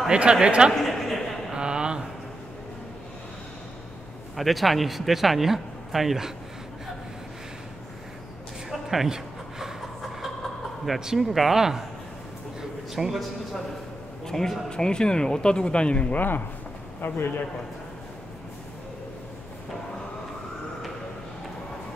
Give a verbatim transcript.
내 차, 내 차? 아, 아, 내 차 아니, 내 차 아니야? 다행이다. 다행이야. 내 친구가 정, 정신, 정신을 어디다 두고 다니는 거야? 라고 얘기할 것 같아.